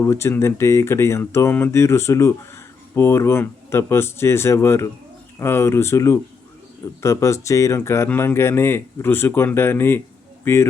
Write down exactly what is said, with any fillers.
వచ్చిందంటే ఇక్కడ ఎంతోమంది ఋషులు పూర్వం తపస్సు చేసేవారు. ఆ ఋషులు తపస్సు చేయడం కారణంగానే ఋషికొండ అని పేరు